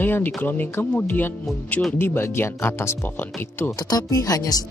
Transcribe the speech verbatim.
yang di cloning kemudian muncul di bagian atas pohon itu. Tetapi hanya